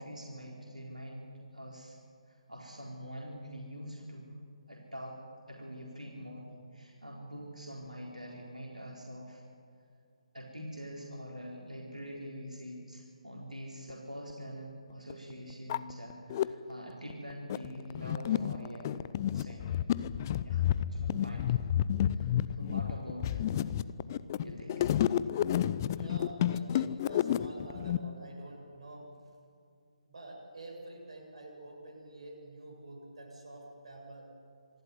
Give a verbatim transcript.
It might remind us of someone we used to uh, talk uh, to every morning. Uh, books uh, might uh, remind us of uh, teachers or uh, library visits. On these uh, personal associations uh, uh, depend the love for a outsider. Yeah, that's my point. So what about uh, you think? Yeah, I think a small another note I don't know, but every time I open a new book, that soft paper